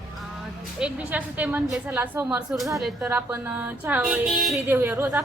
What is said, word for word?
एक दिवशी असं ते म्हणले चला सोमवार सुरू झाले तर आपण चहा फ्री देऊया रोज